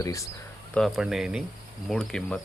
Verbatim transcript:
કરીશ તો આપણને એની મૂળ કિંમત